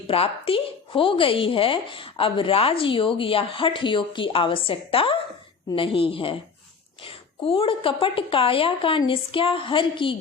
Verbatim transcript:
प्राप्ति हो गई है, अब राजयोग या हठ योग की आवश्यकता नहीं है। कूड़ कपट काया का निष्क्या हर की